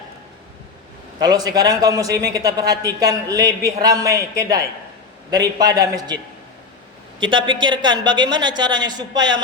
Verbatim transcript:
Kalau sekarang kaum muslimin kita perhatikan lebih ramai kedai daripada masjid. Kita pikirkan bagaimana caranya supaya